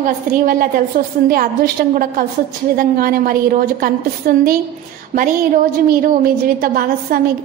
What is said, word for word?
ఒక స్త్రీ వల్ల తెలిసి వస్తుంది. అదృష్టం కూడా కలిసి వచ్చే విధంగానే మరి ఈ రోజు కనిపిస్తుంది. మరి ఈ రోజు మీరు మీ జీవిత భాగస్వామి